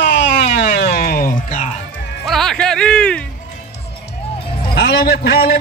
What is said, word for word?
Bora, Raqueri! Alô, meu